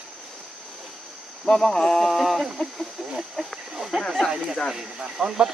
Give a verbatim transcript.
Mà mà họ. Xài đi ra thì con bắt